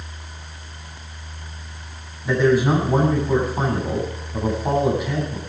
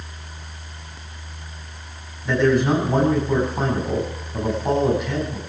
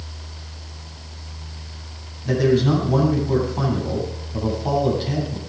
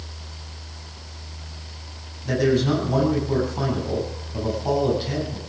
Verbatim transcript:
that there is not one report findable of a fall of ten